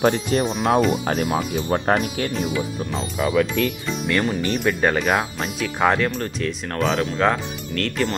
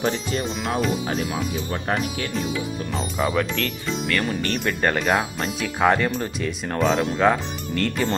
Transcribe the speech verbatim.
పరిచే ఉన్నావు, అది మాకు ఇవ్వటానికే నీవు వస్తున్నావు. కాబట్టి మేము నీ బిడ్డలుగా మంచి కార్యములు చేసిన వారముగా నీతి